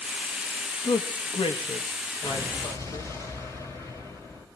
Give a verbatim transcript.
Good gracious, cried Buster.